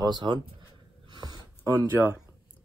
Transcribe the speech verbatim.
raushauen. Und ja,